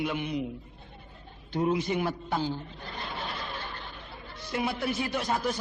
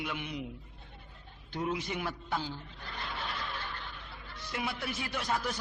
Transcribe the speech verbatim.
lemu. Durung sing meteng. Sing meteng situk satu